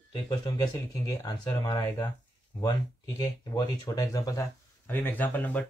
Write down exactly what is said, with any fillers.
तो equal to हम कैसे लिखेंगे, आंसर हमारा आएगा वन। ठीक है, बहुत ही छोटा एग्जाम्पल था। अभी हम एग्जाम्पल नंबर